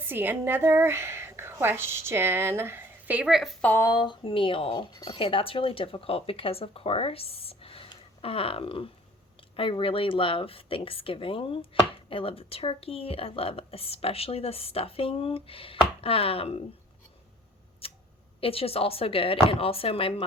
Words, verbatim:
Let's see, another question. Favorite fall meal? Okay, that's really difficult because, of course, um, I really love Thanksgiving. I love the turkey. I love especially the stuffing. Um, it's just also good. And also my mom